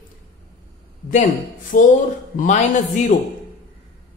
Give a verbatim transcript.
Then four minus zero.